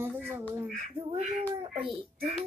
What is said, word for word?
Oye,